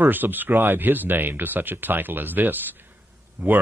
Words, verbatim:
never subscribe his name to such a title as this.